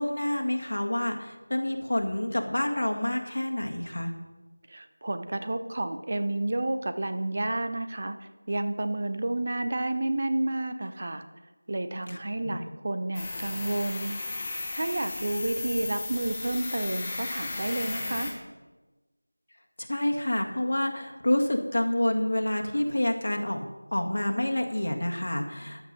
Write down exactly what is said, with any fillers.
ล่วงหน้าไหมคะว่าจะมีผลกับบ้านเรามากแค่ไหนคะผลกระทบของเอลนิโญกับลานิญานะคะยังประเมินล่วงหน้าได้ไม่แม่นมากอะค่ะเลยทำให้หลายคนเนี่ยกังวลถ้าอยากรู้วิธีรับมือเพิ่มเติมก็ถามได้เลยนะคะ ใช่ค่ะเพราะว่ารู้สึกกังวลเวลาที่พยากรณ์ออกออกมาไม่ละเอียดนะคะ